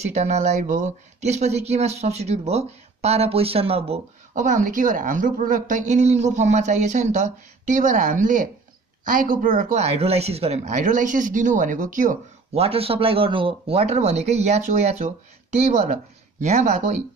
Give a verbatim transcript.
Seat analyte भयो, त्यसपछि केमा सब्स्टिट्युट भयो, पारा पोजिसनमा भयो। अब हामीले के गर्यो, हाम्रो प्रोडक्ट त एनिलिनको फर्ममा चाहिएको छ नि त, त्यही भएर हामीले आएको प्रोडक्टको हाइड्रोलाइसिस गर्यौँ। हाइड्रोलाइसिस दिनु भनेको के हो, वाटर सप्लाई गर्नु हो। वाटर भनेकै याच हो याच हो, त्यही भएर यहाँ भएको